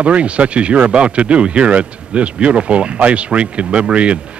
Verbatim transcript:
Gathering such as you're about to do here at this beautiful ice rink in memory and